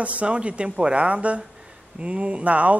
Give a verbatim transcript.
de temporada no, na alta